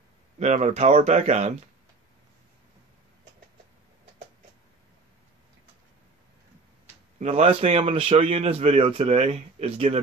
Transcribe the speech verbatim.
Then I'm going to power it back on. And the last thing I'm going to show you in this video today is getting a